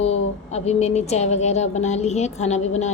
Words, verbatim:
तो अभी मैंने चाय वगैरह बना ली है, खाना भी बना